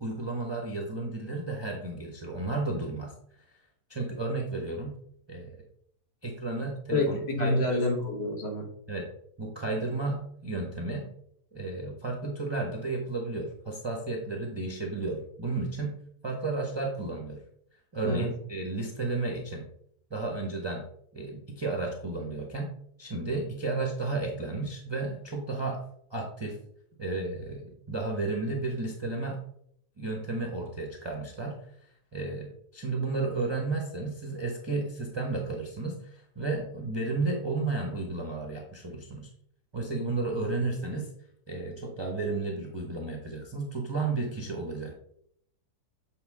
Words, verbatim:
uygulamalar, yazılım dilleri de her gün gelişir. Onlar da durmaz. Çünkü örnek veriyorum, e, ekranı telefon bir güncelleme oluyor o zaman. Evet, bu kaydırma yöntemi e, farklı türlerde de yapılabiliyor. Hassasiyetleri değişebiliyor. Bunun için farklı araçlar kullanılıyor. Örneğin e, listeleme için daha önceden e, iki araç kullanılıyorken şimdi iki araç daha eklenmiş ve çok daha aktif, e, daha verimli bir listeleme yöntemi ortaya çıkarmışlar. E, şimdi bunları öğrenmezseniz siz eski sistemle kalırsınız ve verimli olmayan uygulamalar yapmış olursunuz. Oysa ki bunları öğrenirseniz e, çok daha verimli bir uygulama yapacaksınız. Tutulan bir kişi olacak.